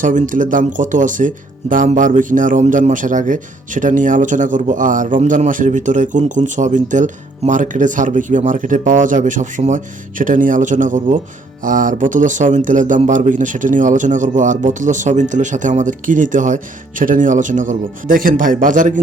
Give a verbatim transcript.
Soybean তেলের দাম কত আছে, দাম বাড়বে কিনা রমজান মাসের আগে, সেটা নিয়ে আলোচনা করব। আর রমজান মাসের ভিতরে কোন কোন সয়াবিন তেল মার্কেটে ছাড়বে কিংবা মার্কেটে পাওয়া যাবে সবসময়, সেটা নিয়ে আলোচনা করব। আর বোতলজাত সয়াবিন তেলের দাম বাড়বে কিনা সেটা নিয়ে আলোচনা করব। আর বোতলজাত সয়াবিন তেলের সাথে আমাদের কী নিতে হয় সেটা নিয়ে আলোচনা করব। দেখেন ভাই, বাজারে